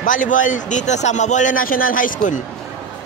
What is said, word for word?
volleyball dito sa Mabolo National High School.